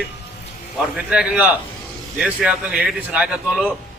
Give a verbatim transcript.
వారు వ్యతిరేకంగా దేశవ్యాప్తంగా ఏఐటీసీ నాయకత్వంలో